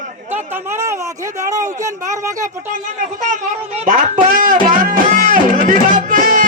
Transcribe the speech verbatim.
તો તમારા વાઘે દાડા ઉગે ને બાર વાગે પટાંગા નાખતા મારો બાપા બાપા રવિ બાપા